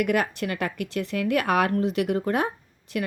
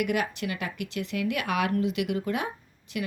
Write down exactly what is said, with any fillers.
దగ్గర చిన్న టక్ ఇచ్చేసేయండి. ఆర్మ్ లూజ్ దగ్గర కూడా చిన్న